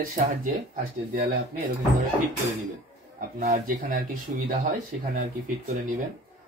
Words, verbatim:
এর সাহায্যে ফার্স্টে দেয়ালে আপনি এরকম করে ফিট করে নেবেন। আপনার যেখানে আর কি সুবিধা হয় সেখানে আর কি ফিট করে নেবেন।